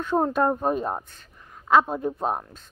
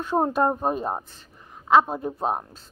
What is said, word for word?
shown out for yachts, Apogee Farms.